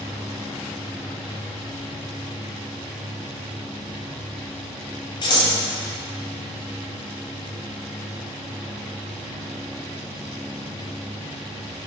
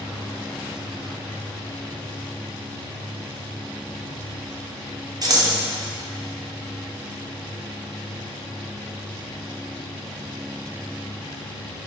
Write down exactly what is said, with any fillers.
(no speech)